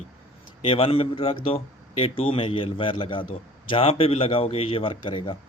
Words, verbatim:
ए one में रख दो, ए टू में ये वायर लगा दो, जहाँ पे भी लगाओगे ये वर्क करेगा।